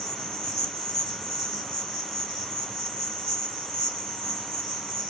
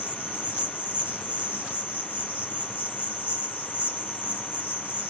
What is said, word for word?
(no speech)